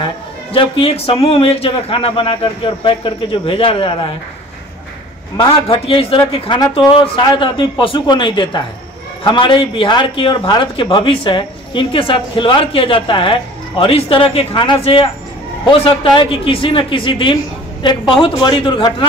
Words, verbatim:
है, जबकि एक समूह में एक जगह खाना बना करके और पैक करके जो भेजा जा रहा है, महा घटिया। इस तरह के खाना तो शायद आदमी पशु को नहीं देता है। हमारे बिहार के और भारत के भविष्य है, इनके साथ खिलवाड़ किया जाता है। और इस तरह के खाना से हो सकता है कि किसी न किसी दिन एक बहुत बड़ी दुर्घटना